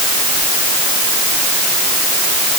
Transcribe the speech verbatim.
(no speech)